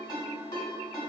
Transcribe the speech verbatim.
(no speech)